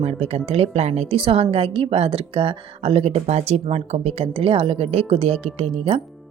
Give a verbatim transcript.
ಮಾಡ್ಬೇಕಂತೇಳಿ plan ಐತಿ. So ಹಾಗಾಗಿ ಅದಕ್ಕೆ ಆಲೂಗಡ್ಡೆ ಬಾಜಿ ಮಾಡ್ಕೊಬೇಕಂತೇಳಿ ಆಲೂಗಡ್ಡೆ ಕುದಿಯಾಕಿಟ್ಟೇನೀಗ.